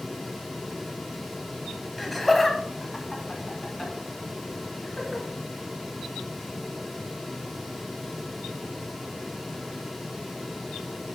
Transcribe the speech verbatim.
(no speech)